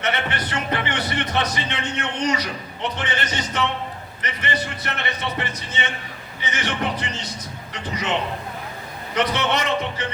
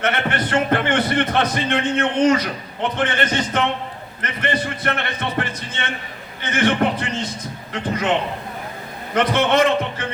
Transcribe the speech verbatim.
La répression permet aussi de tracer une ligne rouge entre les résistants, les vrais soutiens de la résistance palestinienne et des opportunistes de tout genre. Notre rôle en tant que